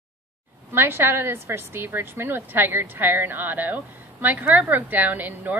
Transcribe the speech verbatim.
My shout out is for Steve Richmond with Tigard Tire and Auto. My car broke down in North